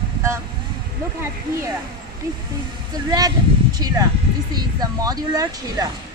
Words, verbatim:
Um, look at here. This is the red trailer. This is the modular trailer.